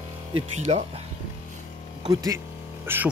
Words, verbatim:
Et puis là, côté chauffage.